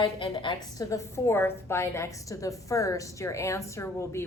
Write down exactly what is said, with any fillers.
an x to the fourth by an x to the first, your answer will be